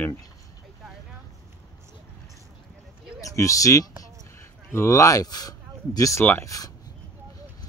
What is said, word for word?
You see, life, this life